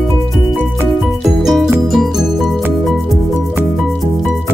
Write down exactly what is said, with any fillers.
(no speech)